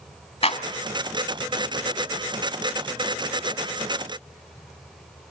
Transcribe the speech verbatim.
(no speech)